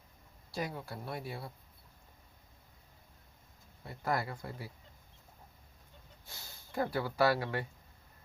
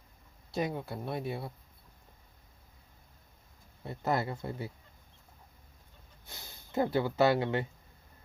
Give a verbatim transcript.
แจ้งกว่ากันน้อยเดียวครับไฟใต้กับไฟเบรกแทบจะมาต่างกันเลย